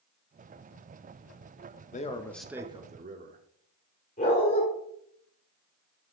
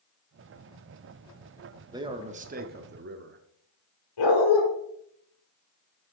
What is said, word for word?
They are a mistake of the river.